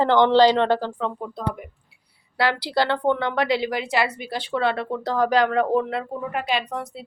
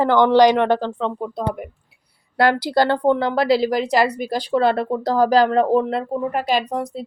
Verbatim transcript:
এখানে online order confirm করতে হবে। নাম, ঠিকানা, ফোন নাম্বার, ডেলিভারি চার্জ বিকাশ করে অর্ডার করতে হবে। আমরা ওনার কোনো টাকা অ্যাডভান্স